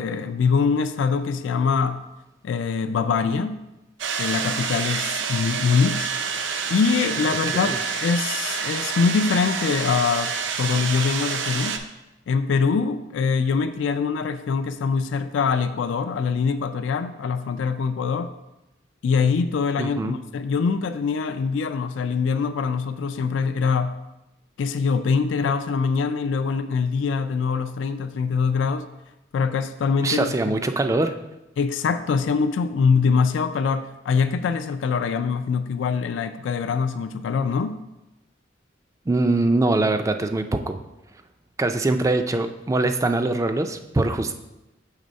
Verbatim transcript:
Eh, vivo en un estado que se llama eh, Bavaria, que la capital es Múnich, y la verdad es, es muy diferente a por donde yo vengo de Perú. En Perú, eh, yo me he criado en una región que está muy cerca al Ecuador, a la línea ecuatorial, a la frontera con Ecuador, y ahí todo el año, Ujú. o sea, yo nunca tenía invierno, o sea, el invierno para nosotros siempre era, qué sé yo, veinte grados en la mañana y luego en, en el día de nuevo los treinta, treinta y dos grados, pero acá es Se totalmente hacía mucho calor. exacto, hacía mucho, mm, demasiado calor. Allá, ¿qué tal es el calor? Allá me imagino que igual en la época de verano hace mucho calor, ¿no? Mm, No, la verdad es muy poco. Casi siempre he hecho molestan a los rolos por justo.